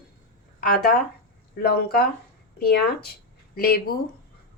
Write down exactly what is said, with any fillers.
আদা, লঙ্কা, পেঁয়াজ, লেবু